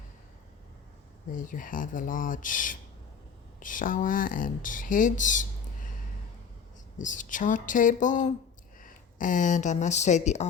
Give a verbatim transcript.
where you have a large shower and heads. There's a chart table, and I must say the